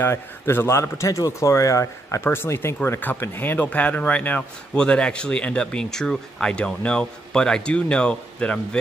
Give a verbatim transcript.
There's a lot of potential with chloride. I personally think we're in a cup and handle pattern right now. Will that actually end up being true? I don't know. But I do know that I'm very